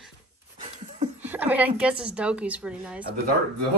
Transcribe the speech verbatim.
I mean, I guess this Doku's pretty nice. Uh, the dark, the